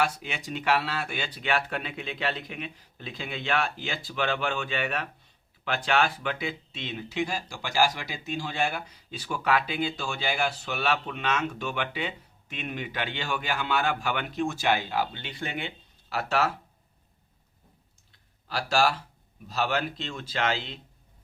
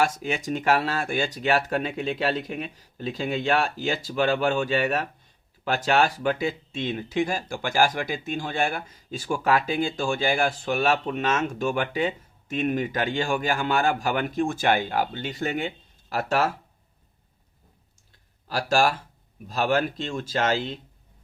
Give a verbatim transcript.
पास H निकालना है तो एच ज्ञात करने के लिए क्या लिखेंगे, तो लिखेंगे या एच बराबर हो जाएगा पचास बटे तीन। ठीक है, तो पचास बटे तीन हो जाएगा, इसको काटेंगे तो हो जाएगा सोलह पूर्णांक दो बटे तीन मीटर। ये हो गया हमारा भवन की ऊंचाई। आप लिख लेंगे अतः अतः भवन की ऊंचाई